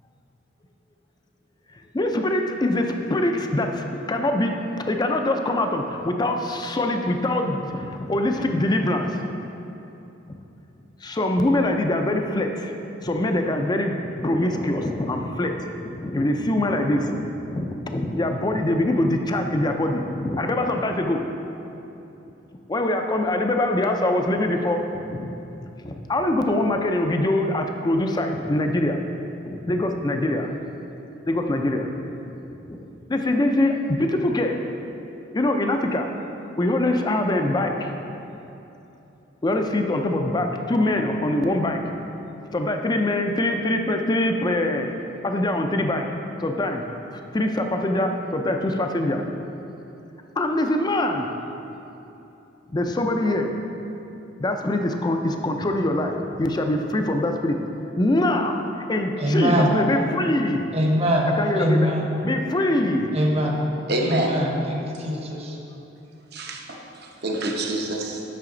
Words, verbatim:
New spirit is a spirit that cannot be, it cannot just come out of without solid, without holistic deliverance. Some women like this, they are very flat. Some men, they are very promiscuous and flat. If they see women like this, their body, they begin to discharge in their body. I remember some time ago, when we are coming, I remember the house I was living before. I always go to one market in Ogijo at Kodu side in Nigeria. Lagos, Nigeria. Lagos, Nigeria. They say, they say, beautiful girl. You know, in Africa, we always have a bike. We always sit on top of the bike. Two men on one bike. Sometimes three men, three, three, three, three uh, passengers on three bikes. Sometimes three passengers, sometimes two passengers. And there's a man. There's somebody here. That spirit is, con- is controlling your life. You shall be free from that spirit. Now, in Jesus' name, be free. Amen. I can't hear Amen. Be free. Amen. Amen. Thank you, Jesus. Thank you, Jesus.